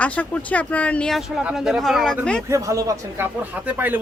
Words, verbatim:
আশা করছি আপনারা নিয়ে আসলে আপনাদের ভালো লাগবে। মুখে ভালো পাচ্ছেন, কাপড় হাতে পাইলে